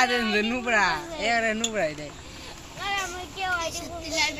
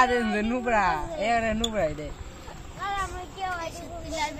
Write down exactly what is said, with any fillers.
Ada nggak nubra, ya ada nubra ini.